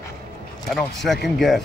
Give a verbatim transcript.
I don't second guess.